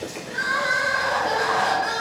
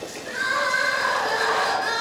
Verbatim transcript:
(no speech)